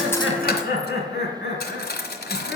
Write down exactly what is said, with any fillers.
(no speech)